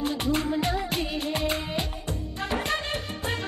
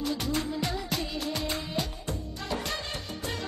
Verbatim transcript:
धूम